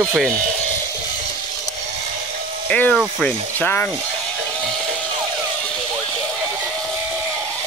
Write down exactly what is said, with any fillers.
เฟนเอลเฟนช้าง